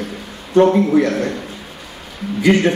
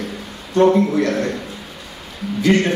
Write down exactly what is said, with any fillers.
Clocking হয়ে আছে।